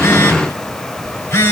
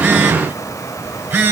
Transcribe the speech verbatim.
(no speech)